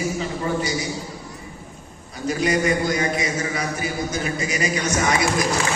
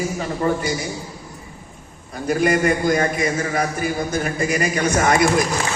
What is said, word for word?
ಅನ್ಕೊಳ್ತೀನಿ. ಅಂದಿರಲೇಬೇಕು. ಯಾಕೆ ಅಂದರೆ ರಾತ್ರಿ ಒಂದು ಗಂಟೆಗೇನೆ ಕೆಲಸ ಆಗಿ ಹೋಯಿತು.